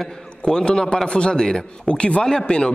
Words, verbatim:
quanto na parafusadeira. O que vale a pena